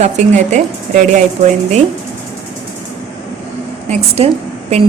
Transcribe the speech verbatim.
Stuffing అయితే ready అయిపోయింది. Next పిండి